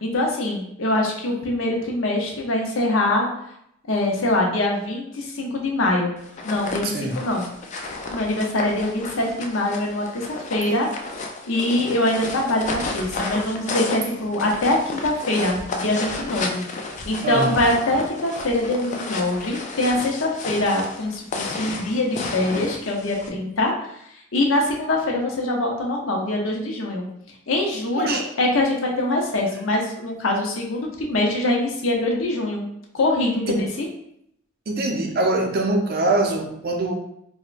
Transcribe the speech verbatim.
Então, assim, eu acho que o primeiro trimestre vai encerrar, é, sei lá, dia vinte e cinco de maio. Não, dia vinte e cinco não. Meu aniversário é dia vinte e sete de maio, é numa terça-feira. E eu ainda trabalho na terça, mas vamos dizer que é tipo até a quinta-feira, dia vinte e nove. Então, é. vai até a quinta-feira, dia vinte e nove. Tem a sexta-feira, como se fosse um dia de férias, que é o dia trinta. E na segunda-feira você já volta ao normal, dia dois de junho. Em julho é que a gente vai ter um recesso, mas no caso o segundo trimestre já inicia dois de junho. Corrido, entendeu? Entendi. Agora, então, no caso, quando